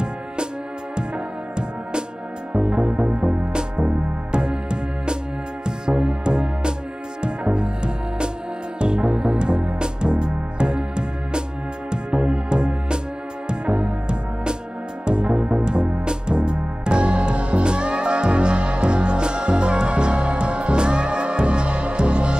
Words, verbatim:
(no speech)